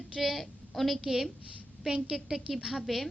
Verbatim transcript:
ক্ষেত্রে অনেকে প্যানকেকটা কিভাবে